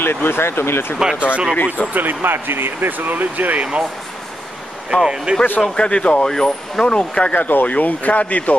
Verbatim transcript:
milleduecento millecinquecento avanti Cristo. Ci sono poi tutte le immagini, adesso lo leggeremo. Oh, eh, questo è un caditoio, non un cagatoio, un caditoio.